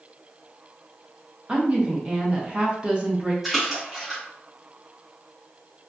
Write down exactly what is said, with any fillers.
I'm giving Anne a half dozen break.